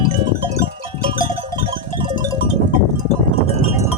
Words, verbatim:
(no speech)